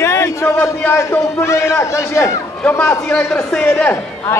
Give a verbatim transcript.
Víš, co odbíjá, je to úplně jinak, takže domácí rider si jede.